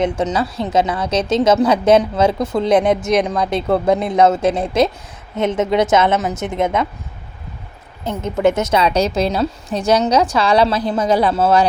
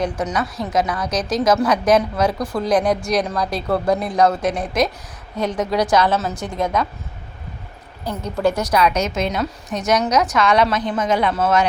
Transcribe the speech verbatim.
వెళ్తున్నా. ఇంకా నాకైతే ఇంకా మధ్యాహ్నం వరకు ఫుల్ ఎనర్జీ అనమాట ఈ కొబ్బరి నీళ్ళు తాగితేనైతే. హెల్త్కి కూడా చాలా మంచిది కదా. ఇంక ఇప్పుడైతే స్టార్ట్ అయిపోయినాం. నిజంగా చాలా మహిమ గల అమ్మవారు